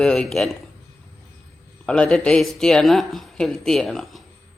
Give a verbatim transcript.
ഉപയോഗിക്കാൻ വളരെ ടേസ്റ്റിയാണ്, ഹെൽത്തിയാണ്.